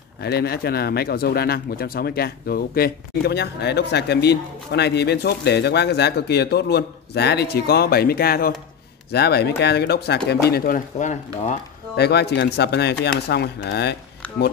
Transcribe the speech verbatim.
Đấy, lên mã cho là máy cào râu đa năng một trăm sáu mươi k rồi, ok các bác nhá. Đấy, đốc sạc kèm pin. Con này thì bên shop để cho các bác cái giá cực kỳ là tốt luôn. Giá thì chỉ có bảy mươi k thôi. Giá bảy mươi k cho cái đốc sạc kèm pin này thôi này các bác này. Đó. Đây các bác chỉ cần sập cái này cho em là xong rồi. Đấy. Một